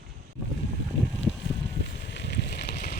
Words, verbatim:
(no speech)